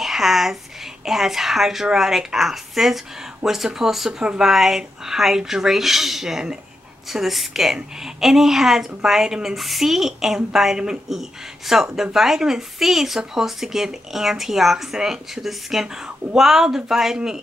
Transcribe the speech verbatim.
has it has hydrochloric acid, which is supposed to provide hydration to the skin, and it has vitamin C and vitamin E. So the vitamin C is supposed to give antioxidant to the skin, while the vitamin